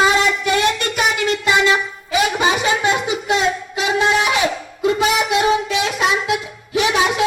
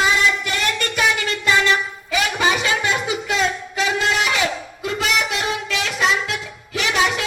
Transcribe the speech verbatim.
महाराज जयंतीच्या निमित्तानं एक भाषण प्रस्तुत कर करणार आहे. कृपया करून ते शांत हे भाषण